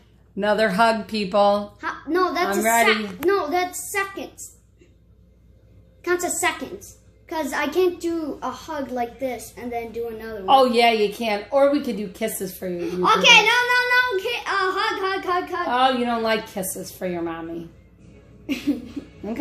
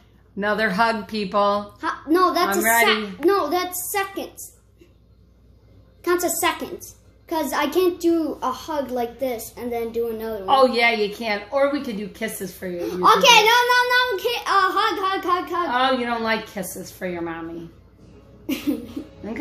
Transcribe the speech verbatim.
Another hug, people. How, no, that's I'm a ready. Sec no, that's seconds. Counts as seconds. Because I can't do a hug like this and then do another one. Oh, yeah, you can. Or we could do kisses for you. you okay, no, no, no. Okay. Uh, hug, hug, hug, hug. Oh, you don't like kisses for your mommy. Okay.